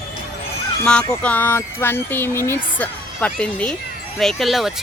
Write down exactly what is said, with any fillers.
మాకు ఒక twenty minutes పట్టింది వెహికల్లో వచ్చి